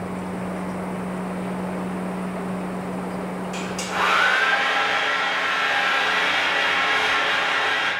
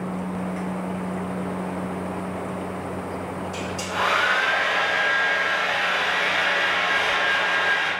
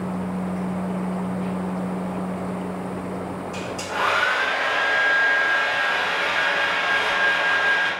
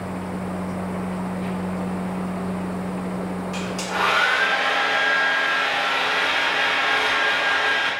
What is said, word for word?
(no speech)